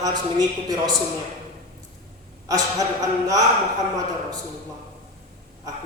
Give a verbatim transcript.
harus mengikuti Rasulnya. Asyhadu anna Muhammadar Rasulullah.